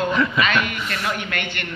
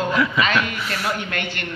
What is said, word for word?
I cannot imagine